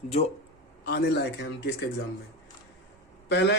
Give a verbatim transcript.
जो आने लायक है एमटीएस के एग्जाम में। पहला